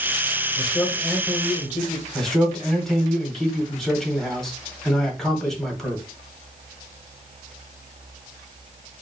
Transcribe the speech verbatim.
I struck to entertain you and keep you. I struck to entertain you and keep you from searching the house, and I accomplished my purpose.